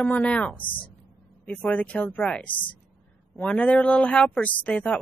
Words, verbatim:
someone else before they killed Bryce. One of their little helpers they thought